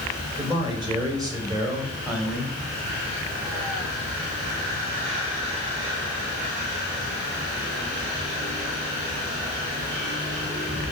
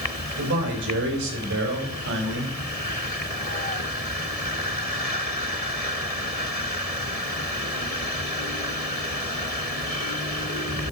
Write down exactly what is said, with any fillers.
Goodbye, Jerry, said Beryl, kindly.